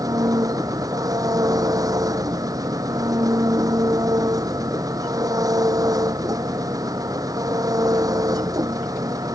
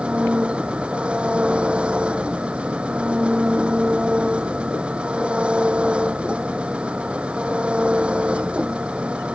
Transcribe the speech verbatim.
(no speech)